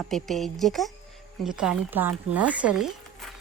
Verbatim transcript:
අපේ page එක නිල්කානි plant nursery